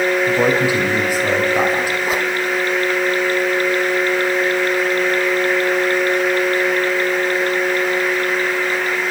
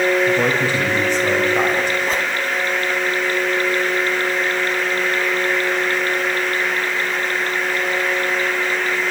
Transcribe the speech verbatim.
The boy continued slow diet.